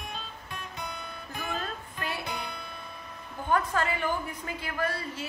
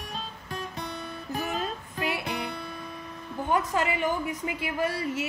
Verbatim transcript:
जुल्फ़े, बहुत सारे लोग इसमें केवल ये